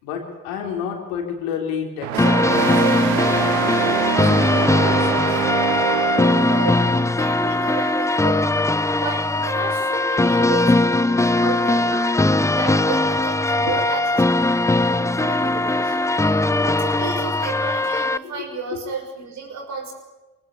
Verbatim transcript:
but I am not particularly tech savvy. I use devices that keep me connected, but it has so many ways to think about them that make the things more accessible and easier to use. At the peak of technology, you find yourself using a constant